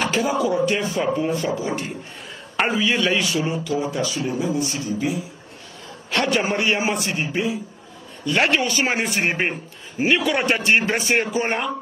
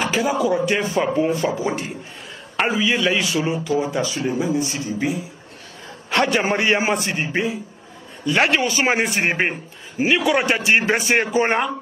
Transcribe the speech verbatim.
akela korote fa bon fa bodi aluye lai solo tota Suleiman Sidibe Haja Mariama Sidibe Laje Ousmane Sidibe ni korota ti bese kola